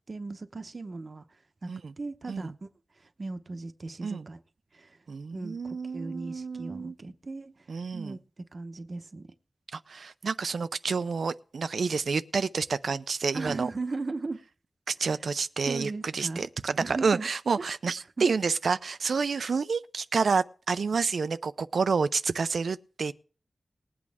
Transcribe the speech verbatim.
て難しいものはなくうんて、ただ、うんうん目を閉じて静かに、ううん、呼吸に意識を向けて、ううん、ん。って感じですね。あ、なんかその口調も、なんかいいですね。ゆったりとした感じで、今の口を閉じて、そうゆっくりしてですか。とか、なんか、うん、もう、なんて言うんですか。そういう雰囲気からありますよね。こう、心を落ち着かせるって